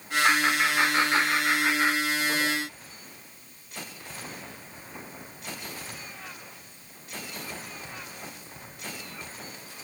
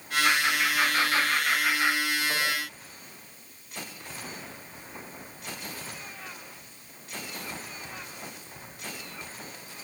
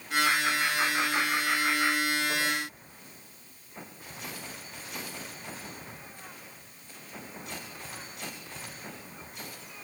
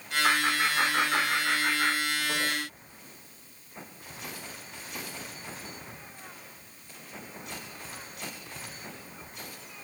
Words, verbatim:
(no speech)